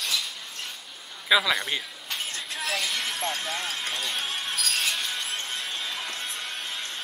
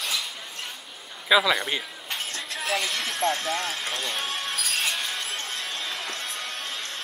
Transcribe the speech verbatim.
แก้วเท่าไหร่ครับพี่แก้วละยี่สิบบาทจ้าครับผม